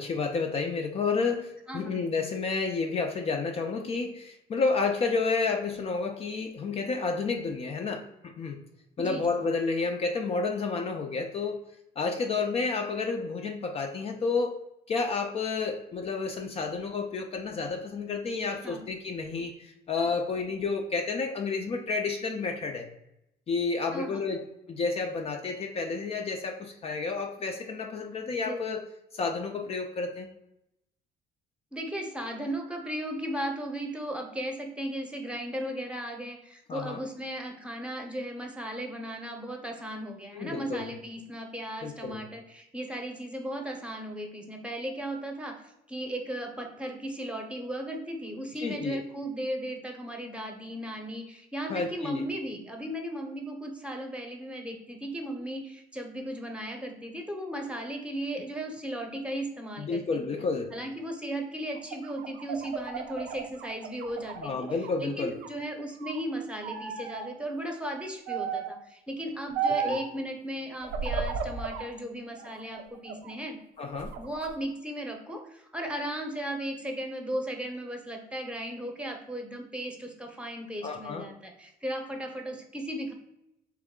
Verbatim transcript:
अच्छी बातें बताई मेरे को और हाँ, हाँ। वैसे मैं ये भी आपसे जानना चाहूँगा कि मतलब आज का जो है आपने सुना होगा कि हम कहते हैं आधुनिक दुनिया है ना? मतलब जी, जी। बहुत बदल रही है, हम कहते हैं मॉडर्न ज़माना हो गया है, तो आज के दौर में आप अगर भोजन पकाती हैं तो क्या आप मतलब संसाधनों का उपयोग करना ज़्यादा पसंद करती हैं या आप हाँ। सोचते हैं कि नहीं अ, कोई नहीं जो कहते हैं ना अंग्रेज़ी में ट्रेडिशनल मेथड है, कि आप हाँ, हाँ। बिल्कुल जैसे आप बनाते थे पहले से या जैसे आपको सिखाया गया हो, आप वैसे करना पसंद करते हैं या बिल्कुल। आप साधनों का प्रयोग करते हैं? देखिए, साधनों का प्रयोग की बात हो गई तो अब कह सकते हैं कि जैसे ग्राइंडर वग़ैरह आ गए, तो हाँ, अब हाँ। उसमें अ, खाना जो है मसाले बनाना बहुत आसान हो गया है ना? बिल्कुल, मसाले पीसना, प्याज़, बिल्कुल। टमाटर ये सारी चीज़ें बहुत आसान हो गई पीसने। पहले क्या होता था कि एक अ, पत्थर की सिलौटी हुआ करती थी, उसी जी, में जो है जी। खूब देर-देर तक हमारी दादी, नानी यहाँ हाँ तक कि जी। मम्मी भी, अभी मैंने मम्मी को कुछ सालों पहले भी मैं देखती थी कि मम्मी जब भी कुछ बनाया करती थी, तो वो मसाले के लिए जो है उस सिलौटी का ही इस्तेमाल करती बिल्कुल, थी। बिल्कुल। हालाँकि वो सेहत के लिए अच्छी भी होती थी, उसी बहाने थोड़ी-सी एक्सरसाइज़ भी हो जाती हाँ, थी, बिल्कुल, लेकिन बिल्कुल। जो है उसमें ही मसाले पीसे जाते थे और बड़ा स्वादिष्ट भी होता था। लेकिन अब जो है बिल्कुल। एक मिनट में आप प्याज़, टमाटर जो भी मसाले आपको पीसने हैं, हाँ, हाँ। वो आप मिक्सी में रखो और आराम से आप एक सेकंड में, दो सेकंड में बस लगता है ग्राइंड होके आपको एकदम पेस्ट उसका फाइन हाँ, पेस्ट मिल हाँ। जाता है। फिर आप फटाफट उस किसी भी